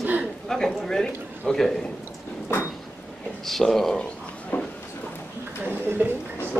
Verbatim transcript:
Okay, you ready? Okay. So.